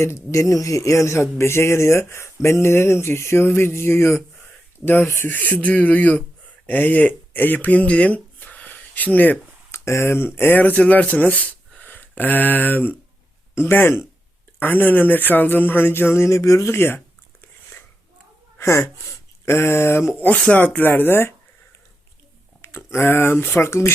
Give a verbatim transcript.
Dedim ki yarın saat beşe geliyor. Ben de dedim ki şu videoyu, daha şu, şu duyuruyu e, e, yapayım dedim. Şimdi e, eğer hatırlarsanız e, ben anneannemle kaldığım hani canlı yayın yapıyorduk ya. He, e, o saatlerde e, farklı bir